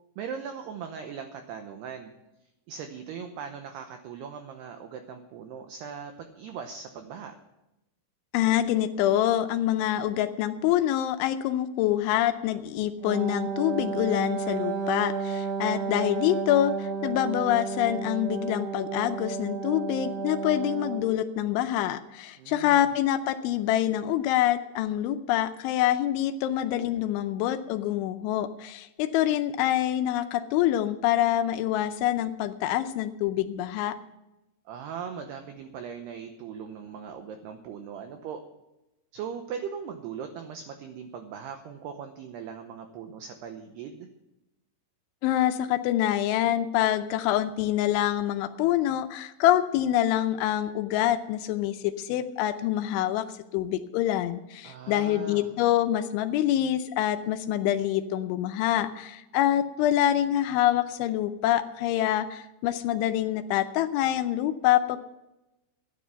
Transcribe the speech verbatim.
Meron lang akong mga ilang katanungan. Isa dito yung paano nakakatulong ang mga ugat ng puno sa pag-iwas sa pagbaha. Ah, ganito. Ang mga ugat ng puno ay kumukuha at nag-iipon ng tubig ulan sa lupa. At dahil dito, nababawasan ang biglang pag-agos ng tubig na pwedeng magdulot ng baha. Tsaka Hmm, pinapatibay ng ugat ang lupa kaya hindi ito madaling lumambot o gumuho. Ito rin ay nakakatulong para maiwasan ang pagtaas ng tubig baha. ah, madami din pala yung naitulong ng mga ugat ng puno. Ano po? So, pwede bang magdulot ng mas matinding pagbaha kung kokonti na lang ang mga puno sa paligid? Ah, sa katunayan, 'pag kakaunti na lang ang mga puno, kaunti na lang ang ugat na sumisipsip at humahawak sa tubig-ulan. Dahil Ah, dito, mas mabilis at mas madali itong bumaha. At wala ring hahawak sa lupa, kaya mas madaling natatangay ang lupa